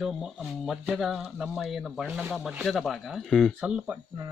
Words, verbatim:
ಮಧ್ಯದ ನಮ್ಮ ಏನು ಬಣ್ಣದ ಮಧ್ಯದ ಭಾಗ ಸ್ವಲ್ಪ